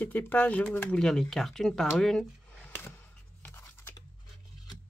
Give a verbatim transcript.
n'inquiétez pas, je vais vous lire les cartes une par une.